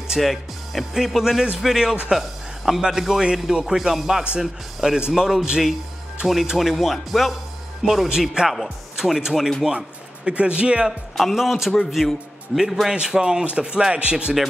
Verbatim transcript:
Tech. And people, in this video, I'm about to go ahead and do a quick unboxing of this Moto G twenty twenty-one. Well, Moto G Power twenty twenty-one. Because yeah, I'm known to review mid-range phones, the flagships and everything.